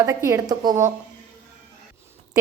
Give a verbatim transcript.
வதக்கி எடுத்துக்குவோம்.